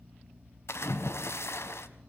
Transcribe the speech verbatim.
(no speech)